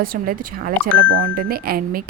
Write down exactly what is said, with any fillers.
అవసరం లేదు, చాలా చాలా బాగుంటుంది. అండ్ మీకు